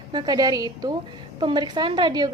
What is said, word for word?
Maka dari itu, pemeriksaan radiografi